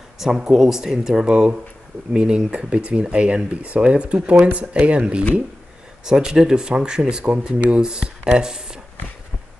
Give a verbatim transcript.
some closed interval, meaning between a and b. So I have two points a and b, such that the function is continuous f